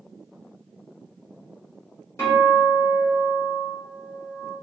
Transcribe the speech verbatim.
(no speech)